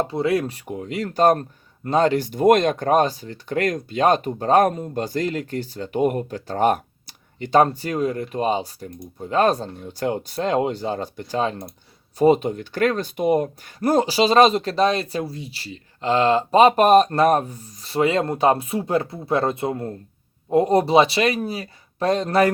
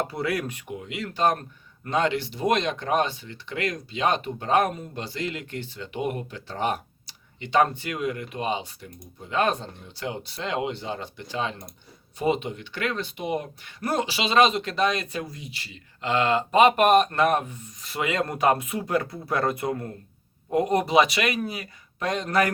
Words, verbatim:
папу римського. Він там на Різдво якраз відкрив п'яту браму базиліки Святого Петра. І там цілий ритуал з тим був пов'язаний. Оце от все, ось зараз спеціально фото відкрив із того. Ну, що зразу кидається в вічі. Е, папа на своєму там супер-пупер оцьому облаченні, най